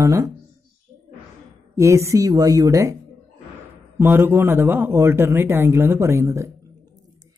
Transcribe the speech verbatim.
A C Y യുടെ മറുകോൺ അഥവാ alternate angle എന്ന് പറയുന്നത്.